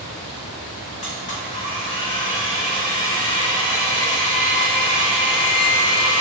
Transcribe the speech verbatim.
(no speech)